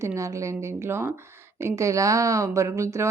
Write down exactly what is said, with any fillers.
తిన్నారులేండి ఇంట్లో. ఇంకా ఇలా బరుగుల త్రవ